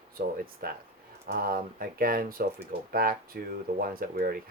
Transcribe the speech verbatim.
So it's that. Um, again, so if we go back to the ones that we already